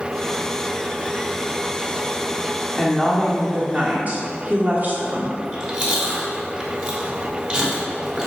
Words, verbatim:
And nodding good night, he left them.